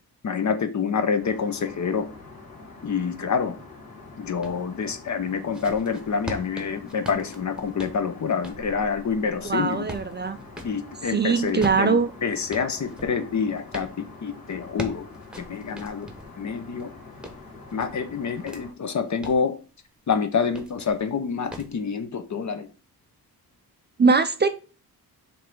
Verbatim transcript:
Imagínate tú una red de consejeros y claro, yo des- a mí me contaron del plan y a mí me, me pareció una completa locura, era algo Wow, inverosímil. de verdad. Y Sí, empecé, claro. empecé hace tres días, Katy, y te juro que me he ganado medio, más, eh, me- me- o sea, tengo la mitad de, o sea, tengo más de quinientos dólares. Más de